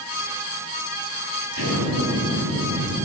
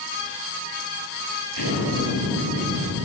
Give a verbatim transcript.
(no speech)